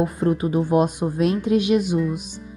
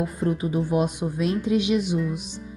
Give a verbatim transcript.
o fruto do vosso ventre, Jesus.